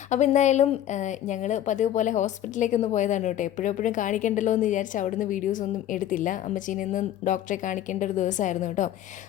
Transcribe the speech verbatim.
അപ്പോൾ എന്തായാലും ഞങ്ങൾ പതിവ് പോലെ ഹോസ്പിറ്റലിലേക്കൊന്ന് പോയതാണ് കേട്ടോ. എപ്പോഴും എപ്പോഴും കാണിക്കേണ്ടല്ലോ എന്ന് വിചാരിച്ച് അവിടുന്ന് വീഡിയോസൊന്നും എടുത്തില്ല. അമ്മച്ചീനെ ഇന്ന് ഡോക്ടറെ കാണിക്കേണ്ട ഒരു ദിവസമായിരുന്നു കേട്ടോ.